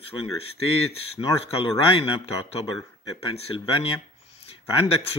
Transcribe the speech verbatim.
سوينجر ستيتس، نورث كارولاينا بتعتبر بنسلفانيا. فعندك